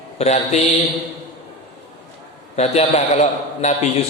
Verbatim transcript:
Berarti berarti apa kalau Nabi Yusuf